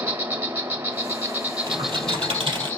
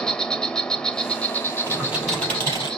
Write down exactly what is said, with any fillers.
(no speech)